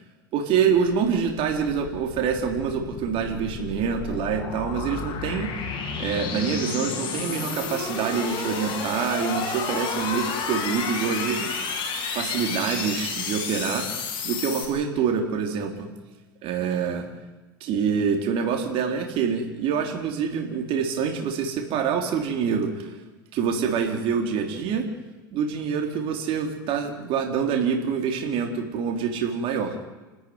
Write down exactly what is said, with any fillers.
Porque os bancos digitais, eles oferecem algumas oportunidades de investimento lá e tal, mas eles não têm, é, na minha visão, eles não têm a mesma capacidade de te orientar e não te oferecem os mesmos produtos ou as mesmas facilidades de operar do que uma corretora, por exemplo. É, que, que o negócio dela é aquele. E eu acho, inclusive, interessante você separar o seu dinheiro que você vai viver o dia a dia do dinheiro que você está guardando ali para um investimento, para um objetivo maior.